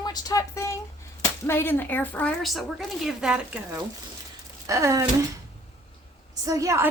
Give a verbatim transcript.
sandwich type thing made in the air fryer, so we're going to give that a go. Um, so yeah, I